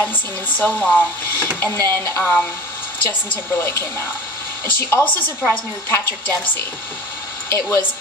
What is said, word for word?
I hadn't seen in so long. And then um, Justin Timberlake came out. And she also surprised me with Patrick Dempsey. It was